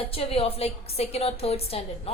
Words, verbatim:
such a way of like second or third standard, not